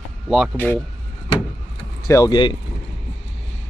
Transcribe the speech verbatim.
lockable tailgate.